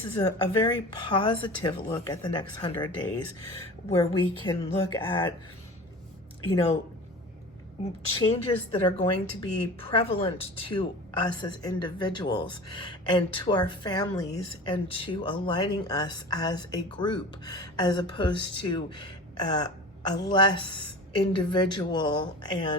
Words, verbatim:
This is a, a very positive look at the next hundred days, where we can look at, you know, changes that are going to be prevalent to us as individuals and to our families and to aligning us as a group, as opposed to uh, a less individual and